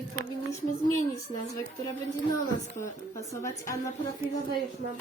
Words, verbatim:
Powinniśmy zmienić nazwę, która będzie do nas pasować, a na profilowe już mam